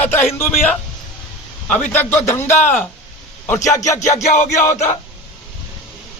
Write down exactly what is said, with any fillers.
आता हिंदू मियाँ, अभी तक तो दंगा और क्या क्या क्या क्या हो गया होता।